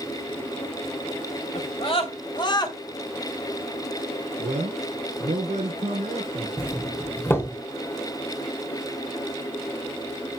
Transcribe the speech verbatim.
Ah! Ah! Well, nobody come after.